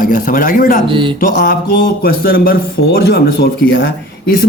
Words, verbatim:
आ गया, समझ आ गई बेटा। तो आपको क्वेश्चन नंबर फोर जो हमने सॉल्व किया है इस